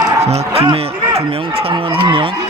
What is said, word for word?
자, 김해 두 명, 창원 한 명.